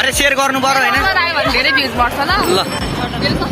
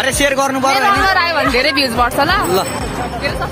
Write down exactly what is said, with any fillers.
अरे शेयर गर्नु पर्यो हैन धेरै भ्युज बढ्छ ल ल